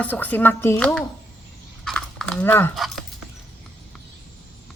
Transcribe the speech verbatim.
Pasok si Mateo. Wala.